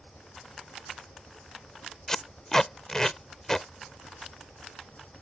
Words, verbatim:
(no speech)